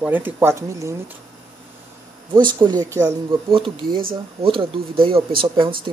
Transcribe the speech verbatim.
quarenta e quatro milímetros. Vou escolher aqui a língua portuguesa. Outra dúvida aí, ó, o pessoal pergunta se tem